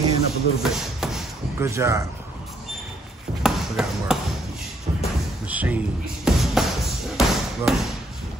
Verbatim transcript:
Hand up a little bit. Good job. We gotta work. Machine. Look.